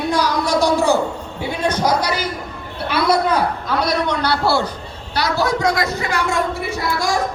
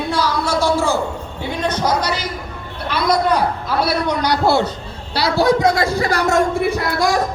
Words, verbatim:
বিভিন্ন আমলাতন্ত্র বিভিন্ন সরকারি আমলারা আমাদের উপর নাখোশ। তার বহিঃপ্রকাশ হিসেবে আমরা উনত্রিশে আগস্ট